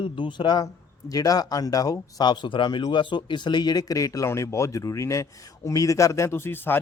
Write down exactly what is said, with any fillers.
दूसरा ਜਿਹੜਾ ਅੰਡਾ ਉਹ ਸਾਫ਼ ਸੁਥਰਾ ਮਿਲੂਗਾ। ਸੋ ਇਸ ਲਈ ਜਿਹੜੇ ਕਰੇਟ ਲਾਉਣੇ ਬਹੁਤ ਜ਼ਰੂਰੀ ਨੇ। ਉਮੀਦ ਕਰਦੇ ਹਾਂ ਤੁਸੀਂ ਸਾਰੇ